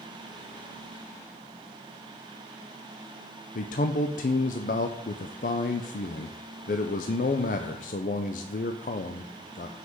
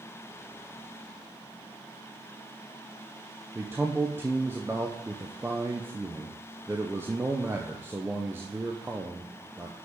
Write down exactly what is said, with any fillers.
They tumbled teams about with a fine feeling that it was no matter so long as their column got